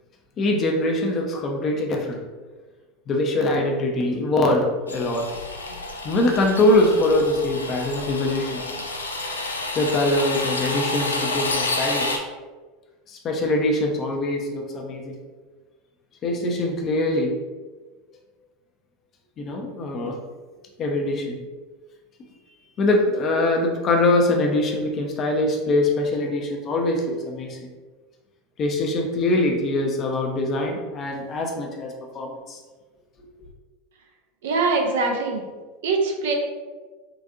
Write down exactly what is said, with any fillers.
Each generation looks completely different. The visual identity evolved a lot. Even the controllers follow the same pattern of evolution. The colors and editions became more stylish. Special editions always looks amazing. PlayStation clearly, you know, uh, every edition. When the, uh, the colors and edition became stylish, play special editions always looks amazing. PlayStation clearly cares about design and as much as performance. Yeah, exactly. Each